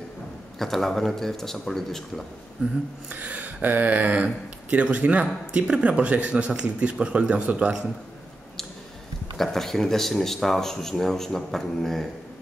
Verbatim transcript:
Καταλάβαινε, έφτασα πολύ δύσκολα. Mm-hmm. Ε, κύριε Κοσκινά, τι πρέπει να προσέξει ένας αθλητής που ασχολείται με αυτό το άθλημα? Καταρχήν δεν συνιστάω στους νέους να παίρνουν